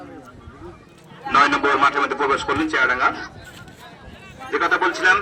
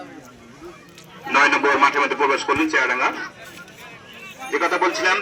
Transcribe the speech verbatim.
নয় নম্বর মাঠের মধ্যে প্রবেশ করলেন চেয়ারডাঙ্গা। যে কথা বলছিলাম